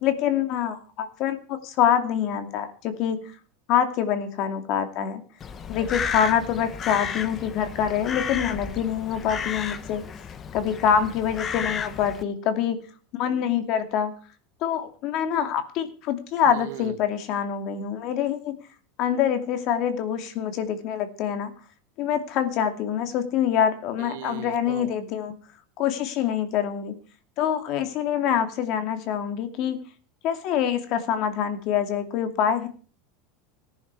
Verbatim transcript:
लेकिन अ, फिर वो स्वाद नहीं आता जो कि हाथ के बने खानों का आता है। देखिए, खाना तो मैं चाहती हूँ कि घर का रहे, लेकिन मेहनत ही नहीं हो पाती है मुझसे। कभी काम की वजह से नहीं हो पाती, कभी मन नहीं करता। तो मैं ना अपनी खुद की आदत से ही हुँ। परेशान हो गई हूँ। मेरे ही अंदर इतने सारे दोष मुझे दिखने लगते हैं ना कि मैं थक जाती हूँ। मैं सोचती हूँ यार अ, मैं अब हुँ, रहने ही ओह! देती हूँ, कोशिश ही नहीं करूँगी। तो इसीलिए मैं आपसे जानना चाहूँगी कि कैसे इसका समाधान किया जाए? कोई उपाय है?